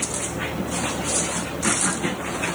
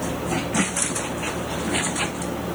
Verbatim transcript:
(no speech)